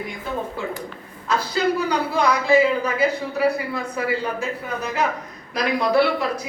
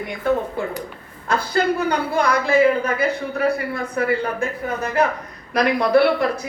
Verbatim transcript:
ಅಂತ ಒಪ್ಕೊಂಡು ಅಷ್ಟಂಗೂ ನಮಗೂ ಆಗ್ಲೇ ಹೇಳಿದಾಗೆ ಶೂದ್ರ ಶ್ರೀನಿವಾಸ್ ಸರ್ ಇಲ್ಲಿ ಅಧ್ಯಕ್ಷರಾದಾಗ ನನಗೆ ಮೊದಲು ಪರಿಚಯ